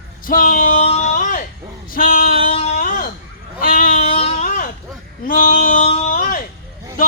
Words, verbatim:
ছয় সাত আট নয়